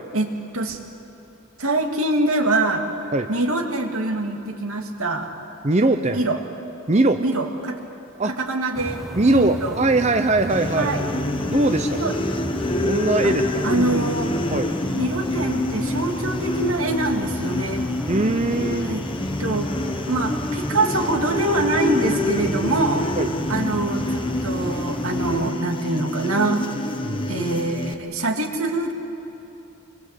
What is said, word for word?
えっと、最近では、はい。二郎店というのに行ってきました。二郎店。ミロ。ニロ。ミロ。カカタあ、カナでニロ。ミロ。はいはいはいはいはい。はい。どうでしたそうです。どんな絵ですか？あの、はい。ミロ展って象徴的な絵なんですよね。うーん。えっと、まあ、ピカソほどではないんですけれども、はい。あの、ちょっと、あの、なんていうのかな、えー写実風